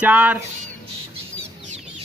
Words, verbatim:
चार